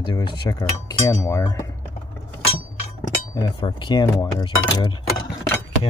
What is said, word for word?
do is check our can wire, and if our can wires are good, can